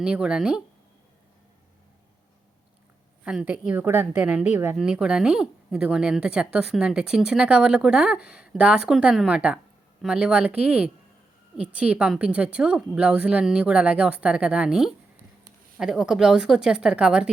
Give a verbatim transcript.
అన్నీ కూడాని అంతే. ఇవి కూడా అంతేనండి. ఇవన్నీ కూడాని ఇదిగోండి ఎంత చెత్త వస్తుందంటే చిన్న చిన్న కవర్లు కూడా దాచుకుంటానమాట. మళ్ళీ వాళ్ళకి ఇచ్చి పంపించవచ్చు. బ్లౌజులు అన్నీ కూడా అలాగే వస్తారు కదా అని. అదే ఒక బ్లౌజ్కి వచ్చేస్తారు కవర్